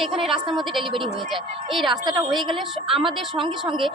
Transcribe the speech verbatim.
এখানে রাস্তার মধ্যে ডেলিভারি হয়ে যায়। এই রাস্তাটা হয়ে গেলে আমাদের সঙ্গে সঙ্গে